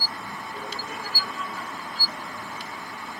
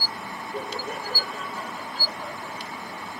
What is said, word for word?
(no speech)